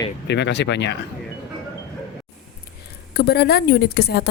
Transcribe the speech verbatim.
Oke, terima kasih banyak. Keberadaan unit kesehatan